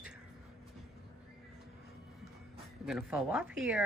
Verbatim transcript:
I'm gonna fold up here.